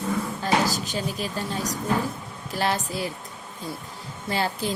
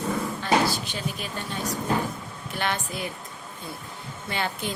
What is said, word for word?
आदर्श शिक्षा निकेतन high school class eighth में आपकी